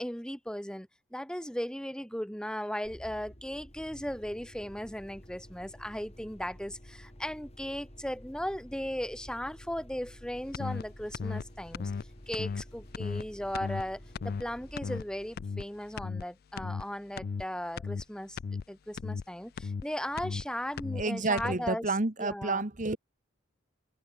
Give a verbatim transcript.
every person. That is very very good now. While uh, cake is uh, very famous in a Christmas, I think that is, and cakes and all they share for their friends on the Christmas times. Cakes, cookies, or uh, the plum cake is very famous on that uh, on that uh, Christmas uh, Christmas time. They are shared uh, Exactly. shared The us, plum, uh, yeah. plum cake